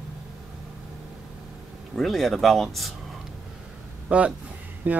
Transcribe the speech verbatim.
Really out of balance. But, yeah.